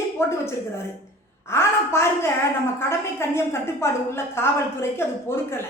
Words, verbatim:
போட்டு வச்சிருக்கிறாரு. ஆனா பாருங்க, நம்ம கடமை கண்ணியம் கட்டுப்பாடு உள்ள காவல்துறைக்கு அது பொறுக்கல.